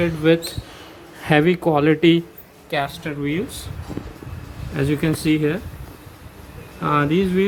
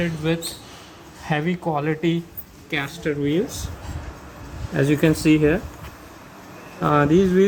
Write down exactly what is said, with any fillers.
with heavy quality caster wheels, as you can see here. Uh, these wheels